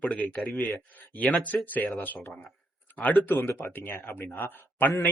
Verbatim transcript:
ஒப்பிடுகை கருவியை இணைச்சு செய்யறதா சொல்றாங்க. அடுத்து வந்து பாத்தீங்க அப்படின்னா பண்ணை